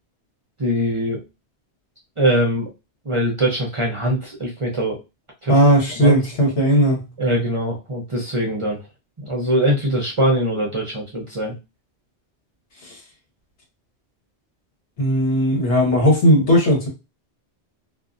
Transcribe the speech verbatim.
Die, ähm, weil Deutschland keinen Handelfmeter Ah, pfiffen stimmt, ich hat. kann mich erinnern. Äh, genau, und deswegen dann. Also entweder Spanien oder Deutschland wird es sein. Hm, ja, mal hoffen, Deutschland